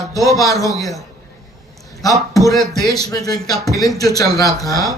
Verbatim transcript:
दो बार हो गया। अब पूरे देश में जो इनका फिल्म जो चल रहा था